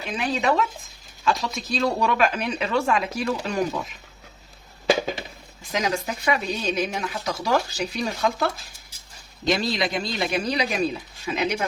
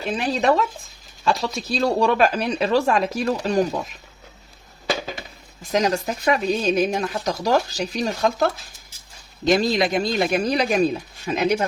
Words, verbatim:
الني دوت هتحطي كيلو وربع من الرز على كيلو الممبار، بس انا بستكفى بايه؟ لان انا حاطه خضار. شايفين الخلطه جميله جميله جميله جميله. هنقلبها